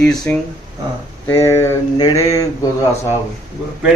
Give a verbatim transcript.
ਜੀ ਸਿੰਘ ਤੇ ਨੇੜੇ ਗੁਰਦੁਆਰਾ ਸਾਹਿਬ